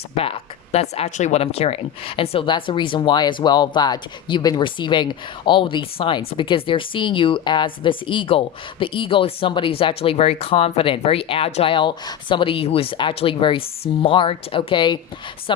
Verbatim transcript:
back. That's actually what I'm hearing. And so that's the reason why as well that you've been receiving all of these signs, because they're seeing you as this eagle. The eagle is somebody who's actually very confident, very agile, somebody who is actually very smart, okay? Some